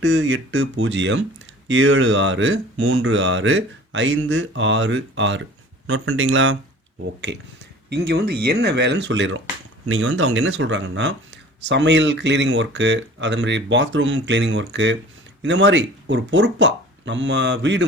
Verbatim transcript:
எட்டு எட்டு பூஜ்ஜியம் ஏழு ஆறு மூன்று ஆறு ஐந்து ஆறு ஆறு. நோட் பண்ணிட்டீங்களா? ஓகே. இங்கே வந்து என்ன வேலைன்னு சொல்லிடுறோம். நீங்கள் வந்து அவங்க என்ன சொல்கிறாங்கன்னா, சமையல் க்ளீனிங் ஒர்க்கு, அதேமாதிரி பாத்ரூம் க்ளீனிங் ஒர்க்கு, இந்த மாதிரி ஒரு பொறுப்பாக நம்ம வீடு